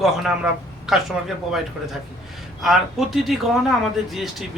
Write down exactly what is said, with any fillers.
গহনা আমরা কাস্টমারকে প্রোভাইড করে থাকি। আর প্রতিটি গহনা আমাদের জিএসটি